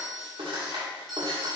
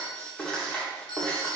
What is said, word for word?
(no speech)